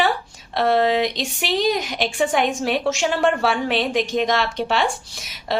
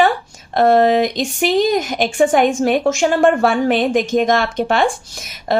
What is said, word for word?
इसी एक्सरसाइज में question number one में देखिएगा आपके पास